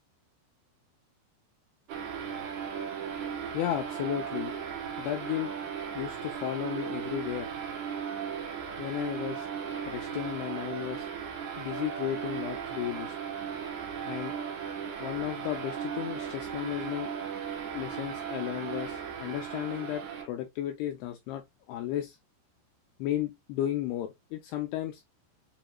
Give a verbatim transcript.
Yeah, absolutely. That guilt used to follow me everywhere. When I was resting, my mind was busy creating not to do list. And one of the best things stress management lessons I learned was understanding that productivity does not always mean doing more. It sometimes